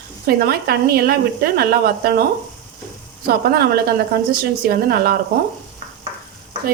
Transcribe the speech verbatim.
So இந்த மாதிரி தண்ணியெல்லாம் விட்டு நல்லா வற்றணும். ஸோ அப்போ தான் நம்மளுக்கு அந்த கன்சிஸ்டன்சி வந்து நல்லாயிருக்கும்.